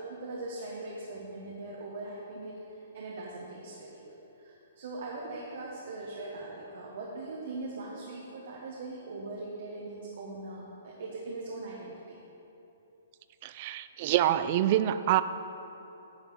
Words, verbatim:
People are just trying to experiment and they are overhyping it and it doesn't taste very good. So I would like to ask uh, Shweta, uh, what do you think is one street food that is very overrated in its own uh, it's in its own identity? Yeah, even I